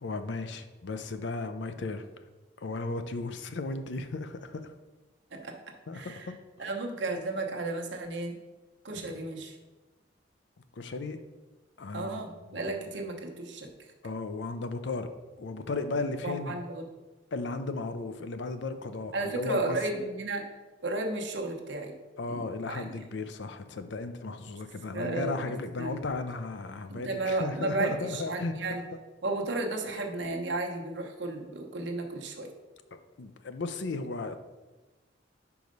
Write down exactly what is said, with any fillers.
هو ماشي بس ده ماي تيرن. وانا وات يورز وانتي. انا ممكن اعزمك على مثلا ايه، كشري ماشي. كشري. اه. اه بقالك كتير ما اكلتوش شكلك. اه وعند ابو طارق، وابو طارق بقى اللي روح فين؟ عنده. اللي عند معروف اللي بعد دار القضاء على اللي هو فكرة قريب الاصل. مننا، قريب من الشغل بتاعي. اه الى حد عادي. كبير صح. تصدق انت محظوظه كده، بس انا جاي رايح اجيب لك ده، انا قلت انا ه- انت هبارك. ما ما بعدتش عنه يعني. وابو طارق ده صاحبنا يعني، عادي بنروح كل كلنا كل شويه. بصي هو